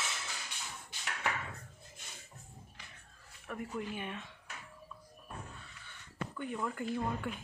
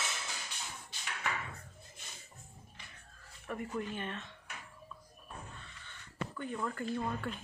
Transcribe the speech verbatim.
अभी कोई नहीं आया, कोई और कहीं और कहीं